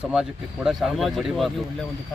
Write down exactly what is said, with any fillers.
ಸಮಾಜಕ್ಕೆ ಕೂಡ ಶಾಂತಿ